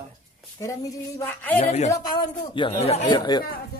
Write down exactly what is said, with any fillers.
Gerak miji Pak. Ayo dari pawon tuh. Iya, ayo, ayo, ayo.